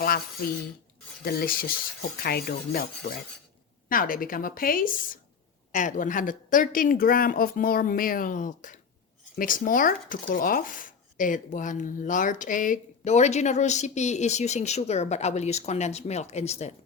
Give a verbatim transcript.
fluffy, delicious Hokkaido milk bread. Now they become a paste. Add one hundred thirteen grams of more milk. Mix more to cool off. Add one large egg. The original recipe is using sugar, but I will use condensed milk instead.